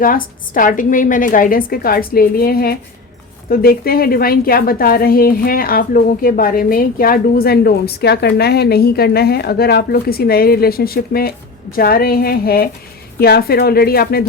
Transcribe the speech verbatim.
Last starting में ही मैंने guidance के कार्ड्स ले लिए हैं, तो देखते हैं डिवाइन क्या बता रहे हैं आप लोगों के बारे में, क्या डूज एंड डोंट्स, क्या करना है नहीं करना है। अगर आप लोग किसी नए रिलेशनशिप में जा रहे हैं है, या फिर ऑलरेडी आपने